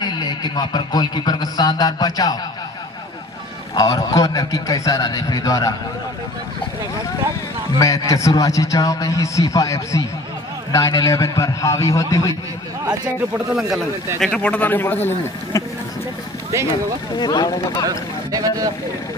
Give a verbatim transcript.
लेकिन वहां पर गोलकीपर का शानदार बचाव और कॉर्नर किक का इशारा रेफरी द्वारा। मैच के शुरुआती चरणों में ही सीफा एफसी नाइन इलेवन पर हावी होती हुई